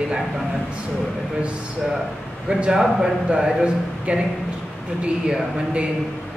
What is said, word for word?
lacked on it, so it was a uh, good job, but uh, it was getting pretty uh, mundane.